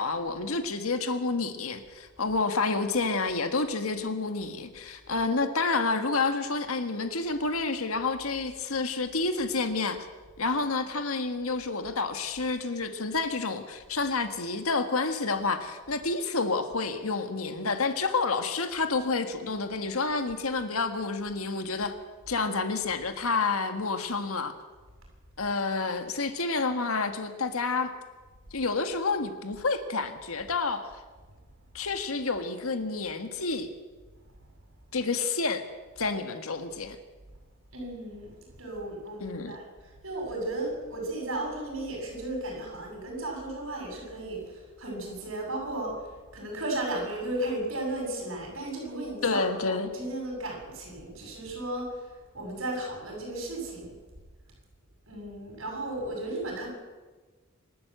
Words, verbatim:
啊，我们就直接称呼你，包括发邮件呀、也都直接称呼你。呃，那当然了，如果要是说，哎，你们之前不认识，然后这一次是第一次见面，然后呢，他们又是我的导师，就是存在这种上下级的关系的话，那第一次我会用您的，但之后老师他都会主动的跟你说啊，你千万不要跟我说您，我觉得这样咱们显得太陌生了。呃，所以这边的话，就大家就有的时候你不会感觉到，确实有一个年纪这个线在你们中间。嗯，对，我我明白。嗯因为我觉得我自己在欧洲那边也是，就是感觉好像你跟教授说话也是可以很直接，包括可能课上两个人就会开始辩论起来，但是这不会影响我们之间的感情，只是说我们在讨论这个事情。嗯，然后我觉得日本它